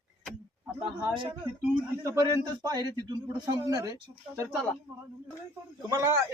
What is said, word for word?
आता हा एक तिथून इथपर्यंतच पायऱ्या तिथून पुढे संपणार आहे. तर चला तुम्हाला